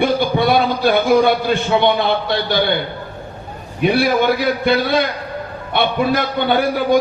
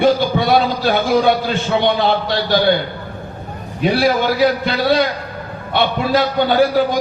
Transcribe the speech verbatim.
ಇವತ್ತು ಪ್ರಧಾನಮಂತ್ರಿ ಹಗಲು ರಾತ್ರಿ ಶ್ರಮವನ್ನು ಹಾಕ್ತಾ ಇದ್ದಾರೆ. ಎಲ್ಲಿಯವರೆಗೆ ಅಂತ ಹೇಳಿದ್ರೆ ಆ ಪುಣ್ಯಾತ್ಮ ನರೇಂದ್ರ ಮೋದಿ